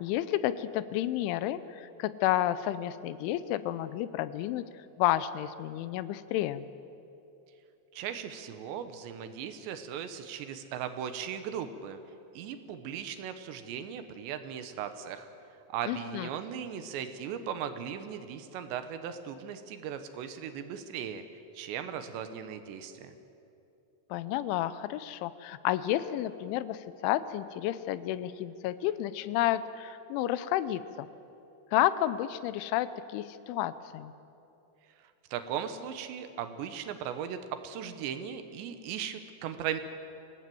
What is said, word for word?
Есть ли какие-то примеры, когда совместные действия помогли продвинуть важные изменения быстрее? Чаще всего взаимодействие строится через рабочие группы и публичные обсуждения при администрациях. А Мгм. объединенные инициативы помогли внедрить стандарты доступности городской среды быстрее, чем разрозненные действия. Поняла, хорошо. А если, например, в ассоциации интересы отдельных инициатив начинают, ну, расходиться, как обычно решают такие ситуации? В таком случае обычно проводят обсуждение и ищут компромисс